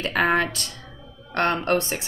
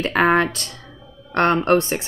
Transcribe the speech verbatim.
at um, oh six